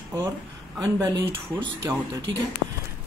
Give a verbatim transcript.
और unbalanced force क्या होता है, ठीक है।